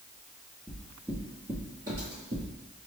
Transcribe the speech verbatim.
(no speech)